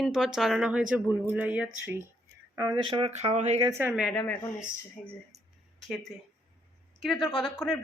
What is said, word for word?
দিন পর চালানো হয়েছে বুলবুলাইয়া থ্রি। আমাদের সবার খাওয়া হয়ে গেছে আর ম্যাডাম এখন এসছে এই যে খেতে। কিরে তোর কতক্ষণের